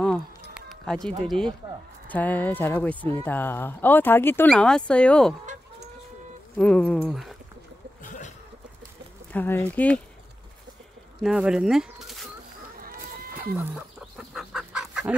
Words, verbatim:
어, 가지들이 잘 자라고 있습니다. 어, 닭이 또 나왔어요. 우, 닭이 나와버렸네. 어.